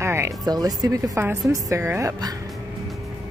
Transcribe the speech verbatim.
All right, so let's see if we can find some syrup.